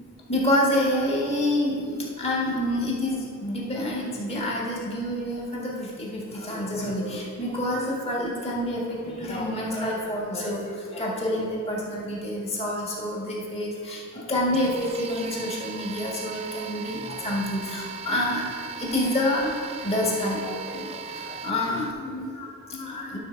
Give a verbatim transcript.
because I, um, it is depend. It's be- I just give it for the fifty fifty chances only because for it can be affected to the women's life also capturing their personal details also their face. It can be affected on social media, so it can be something. Uh, it is the dust time. Uh,